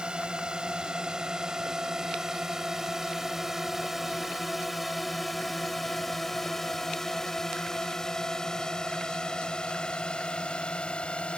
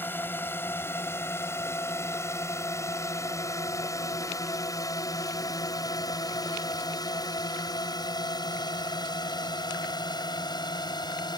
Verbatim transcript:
(no speech)